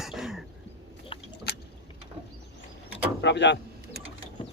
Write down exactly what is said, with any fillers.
Pravi Jan.